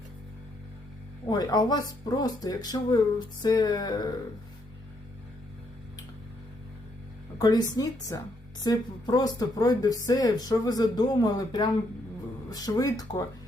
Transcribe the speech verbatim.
Ой, а у вас просто, якщо ви в це колісниця, це просто пройде все, що ви задумали, прям швидко.